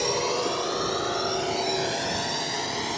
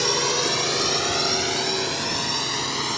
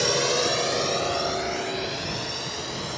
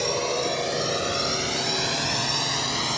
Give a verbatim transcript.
(no speech)